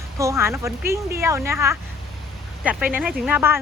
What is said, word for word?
โทรหาน้ำฝนกริ้งเดียวนะคะจัดไฟแนนซ์ให้ถึงหน้าบ้าน